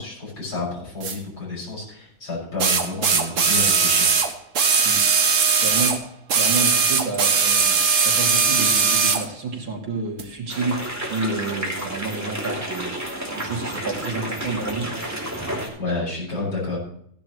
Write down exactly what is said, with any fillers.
je trouve que ça approfondit vos connaissances, ça te permet vraiment de bien réfléchir. Clairement, clairement, tu sais, ça, ça passe beaucoup de, de, de conversations qui sont un peu futiles, où euh, vraiment les gens parlent de choses qui sont pas très importantes dans la vie. Ouais, je suis grave d'accord.